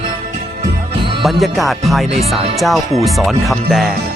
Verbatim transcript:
บรรยากาศภายในศาลเจ้าปู่สอนคำแดง